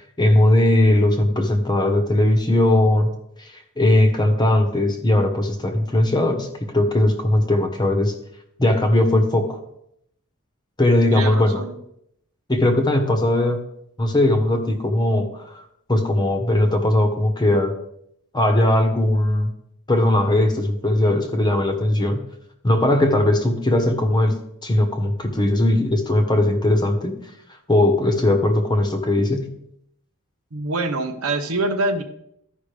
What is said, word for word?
eh, modelos, en presentadoras de televisión, eh, cantantes y ahora pues están influenciadores, que creo que eso es como el tema que a veces ya cambió fue el foco. Pero Tienes digamos, razón. bueno, y creo que también pasa, no sé, digamos a ti como, pues como, pero no te ha pasado como que haya algún personaje de estos influenciadores que te llame la atención, no para que tal vez tú quieras ser como él, sino como que tú dices, uy, esto me parece interesante, o estoy de acuerdo con esto que dice. Bueno, a decir verdad,